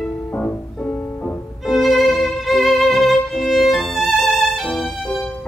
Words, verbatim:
(no speech)